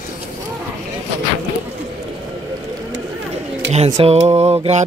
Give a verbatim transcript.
Ayan, so grabe.